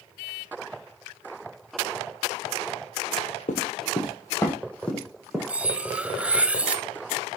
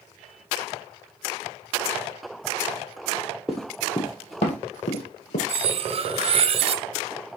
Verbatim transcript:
(no speech)